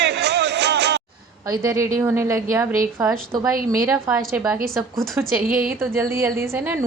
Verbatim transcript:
और इधर रेडी होने लग गया ब्रेकफास्ट। तो भाई मेरा फास्ट है, बाकी सबको तो चाहिए ही, तो जल्दी जल्दी से ना